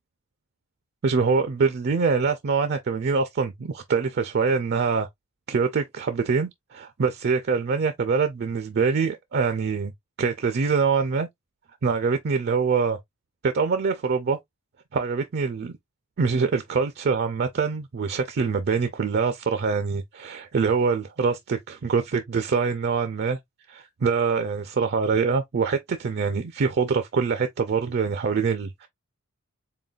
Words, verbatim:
مش هو برلين يعني لا أسمع عنها كمدينة أصلا مختلفة شوية إنها chaotic حبتين، بس هي كألمانيا كبلد بالنسبة لي يعني كانت لذيذة نوعا ما. أنا عجبتني اللي هو كانت أول مرة ليا في أوروبا، فعجبتني ال... مش الكالتشر عامة وشكل المباني كلها الصراحة يعني اللي هو الراستيك جوثيك ديزاين نوعا ما. ده يعني الصراحة رايقة، وحتة إن يعني في خضرة في كل حتة برضه يعني حوالين